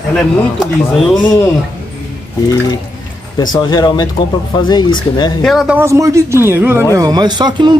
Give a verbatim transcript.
Ela é muito ah, lisa, eu não... E o pessoal geralmente compra pra fazer isca, né? Ela dá umas mordidinhas, viu, Daniel? Mas só que não,